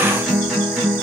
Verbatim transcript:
(no speech)